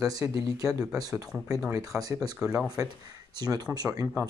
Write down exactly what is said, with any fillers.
assez délicat de ne pas se tromper dans les tracés parce que là en fait si je me trompe sur une peinture